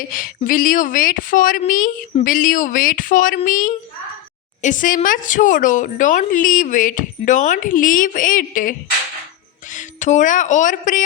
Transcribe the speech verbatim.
Will you wait for me, will you wait for me. इसे मत छोड़ो, don't leave it, don't leave it. थोड़ा और प्रयास